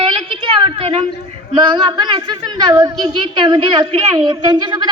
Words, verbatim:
किती आवडतं ना. मग आपण असं समजावं की जे त्यामध्ये लाकडी आहेत त्यांच्यासोबत